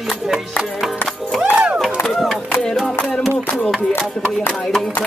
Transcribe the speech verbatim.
Hip hop, fit off, animal cruelty, actively hiding.